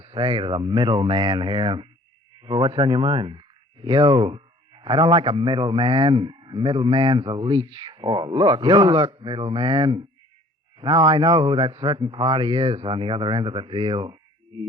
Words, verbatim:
say to the middleman here. Well, what's on your mind? You. I don't like a middleman. A middleman's a leech. Oh, look. You look, look middleman. Now I know who that certain party is on the other end of the deal.